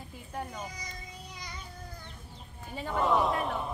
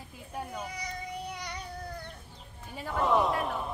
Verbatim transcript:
Tita Lo. Inano ka ni Tita Lo?